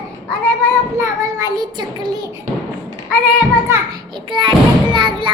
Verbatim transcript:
अरे बघा फ्लावर वाली चकली. अरे बघा इकडे लागला.